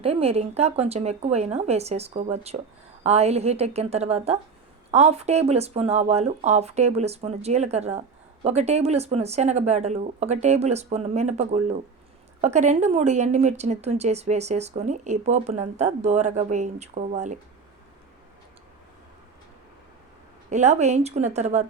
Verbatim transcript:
అంటే మీరు ఇంకా కొంచెం ఎక్కువైనా వేసేసుకోవచ్చు. ఆయిల్ హీట్ ఎక్కిన తర్వాత హాఫ్ టేబుల్ స్పూన్ ఆవాలు, హాఫ్ టేబుల్ స్పూన్ జీలకర్ర, ఒక టేబుల్ స్పూన్ శనగబేడలు, ఒక టేబుల్ స్పూన్ మినపగుళ్ళు, ఒక రెండు మూడు ఎండుమిర్చిని తుంచేసి వేసేసుకొని ఈ పోపునంతా దోరగా వేయించుకోవాలి. ఇలా వేయించుకున్న తర్వాత